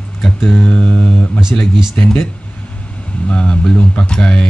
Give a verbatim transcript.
kata masih lagi standard, uh, belum pakai